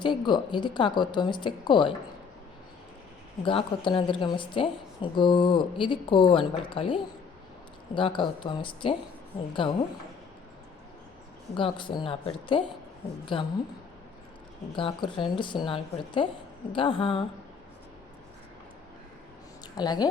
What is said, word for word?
Go, ఇది కాకొత్త గమిస్తే కోయ్. గా కొత్తన దీర్ఘమిస్తే గో, ఇది కో అని పలకాలి. గా కౌత్వం ఇస్తే గౌ, గాకు సున్నా పెడితే గమ్, గాకు రెండు సున్నాలు పెడితే గహ. అలాగే